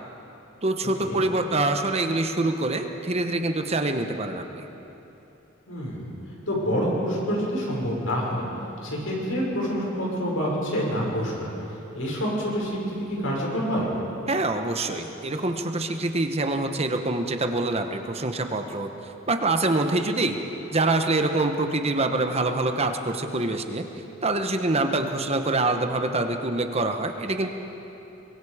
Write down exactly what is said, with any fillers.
তো ছোট পরিবর্তন আসলে এগুলি শুরু করে ধীরে ধীরে কিন্তু চালিয়ে নিতে পারেন আপনি। হুম। তো বড় পুরস্কার যদি সম্ভব না হয়, সেক্ষেত্রে প্রশংসাপত্র বা হচ্ছে নাম ঘোষণা এসব ছোট স্বীকৃতি কি কার্যকর হয়? হ্যাঁ, অবশ্যই। এরকম ছোট স্বীকৃতি যেমন হচ্ছে এরকম যেটা বললেন আপনি প্রশংসাপত্র বা ক্লাসের মধ্যেই যদি যারা আসলে এরকম প্রকৃতির ব্যাপারে ভালো, ভালো কাজ করছে পরিবেশ নিয়ে, তাদের যদি নামটা ঘোষণা করে আলাদাভাবে তাদেরকে উল্লেখ করা হয়, এটা কিন্তু